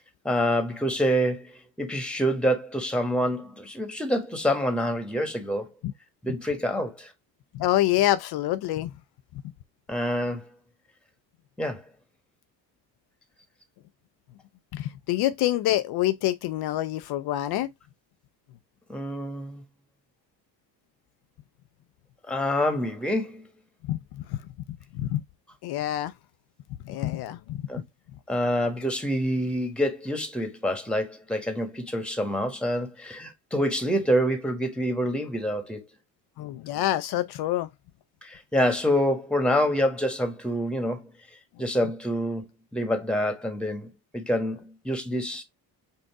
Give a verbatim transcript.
uh, because uh, if you showed that to someone, if you showed that to someone a hundred years ago, they'd freak out. Oh yeah, absolutely. Uh, yeah, Do you think that we take technology for granted? mm, uh, maybe. Yeah, yeah, yeah. Uh, because we get used to it fast, like like a new picture come out, and two weeks later we forget we ever live without it. Mm, yeah, so true. Yeah, so for now we have just have to, you know, just have to leave at that, and then we can use this